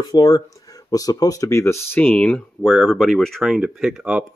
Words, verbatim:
floor was supposed to be the scene where everybody was trying to pick up